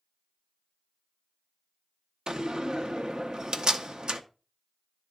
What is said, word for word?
(no speech)